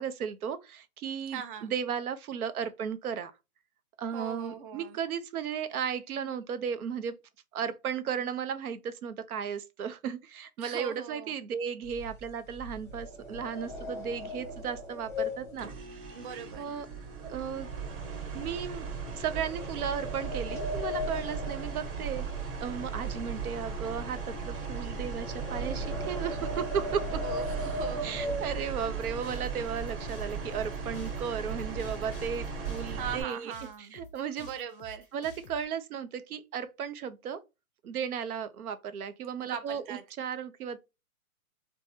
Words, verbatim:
असेल तो, की हां, हां. देवाला फुलं अर्पण करा. अ, हो, हो, मी हो. कधीच म्हणजे ऐकलं नव्हतं देव म्हणजे अर्पण करणं मला माहीतच नव्हतं काय असतं. मला हो, एवढंच माहिती हो. आहे दे, घे. आपल्याला आता लहानपासून लहान असतो तर दे, घेच जास्त वापरतात ना. बरोबर. मग अ, मी सगळ्यांनी फुलं अर्पण केली. मला कळलंच नाही. मी बघते अ, मग आजी म्हणते, "अगं, हातातलं फूल देवाच्या पायाशी ठेव." हो, हो. अरे बापरे! मग मला तेव्हा लक्षात आलं, की अर्पण कर म्हणजे बाबा ते फूल हां, हां, दे. हां. म्हणजे बरोबर. मला ते कळलंच नव्हतं, की अर्पण शब्द देण्याला वापरलाय किंवा मला तो वापरतात. उच्चार किंवा